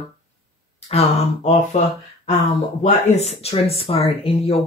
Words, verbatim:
um, of uh, um, what is transpiring in your